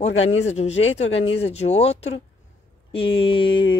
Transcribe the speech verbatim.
organiza de um jeito, organiza de outro. E